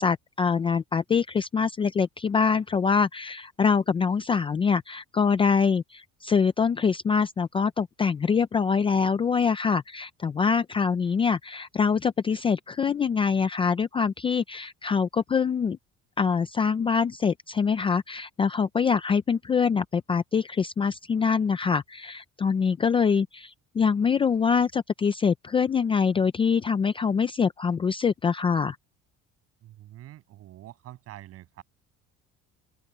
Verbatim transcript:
จัด เอ่อ งานปาร์ตีคริสต์มาสเล็ก ๆ ที่บ้าน เพราะว่าเรากับน้องสาวเนี่ยก็ได้ซื้อต้นคริสต์มาส แล้วก็ตกแต่งเรียบร้อยแล้วด้วยอะค่ะ แต่ว่าคราวนี้เนี่ยเราจะปฏิเสธเพื่อนยังไงอะคะ ด้วยความที่เขาก็เพิ่ง เอ่อ สร้างบ้านเสร็จ ใช่ไหมคะ แล้วเขาก็อยากให้เพื่อน ๆ น่ะไปปาร์ตีคริสต์มาสที่นั่นน่ะค่ะ ตอนนี้ก็เลยยังไม่รู้ว่าจะปฏิเสธเพื่อนยังไง โดยที่ทำให้เขาไม่เสียความรู้สึกอะค่ะ อืม โอ้โฮ เข้าใจเลยครับ